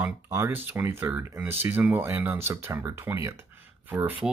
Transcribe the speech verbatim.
on August twenty-third, and the season will end on September twentieth. For a full